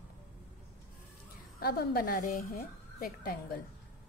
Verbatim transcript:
अब हम बना रहे हैं रेक्टेंगल।